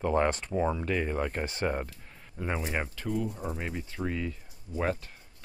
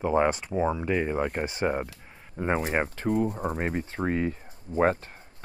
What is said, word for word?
the last warm day, like I said. And then we have two or maybe three wet